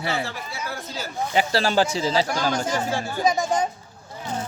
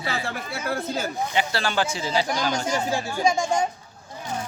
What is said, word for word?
একটা নাম্বার ছিলেন একটা নাম্বার ছিলেন